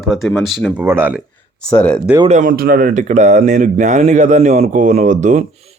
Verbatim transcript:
ప్రతి మనిషి నింపబడాలి. సరే, దేవుడు ఏమంటున్నాడంటే ఇక్కడ, నేను జ్ఞానిని కదా నీవు అనుకోవనవద్దు,